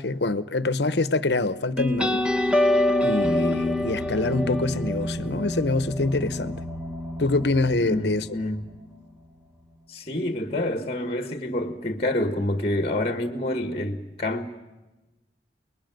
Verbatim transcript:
Bueno, el personaje está creado, falta animarlo y, y escalar un poco ese negocio, ¿no? Ese negocio está interesante. ¿Tú qué opinas de, de eso? Sí, total, o sea, me parece que, co- que claro, como que ahora mismo el, el campo